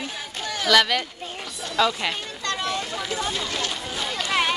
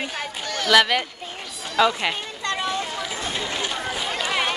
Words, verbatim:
Love it? Okay.